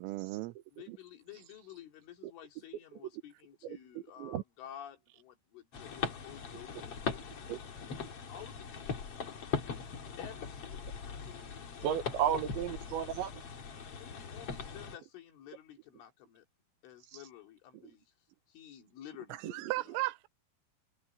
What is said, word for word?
Mm-hmm. They believe. They do believe, and this is why Satan was speaking to um, God with with, with Moses. All of the but all the things going to happen. The sin that Satan literally cannot commit is literally unbelief. He literally.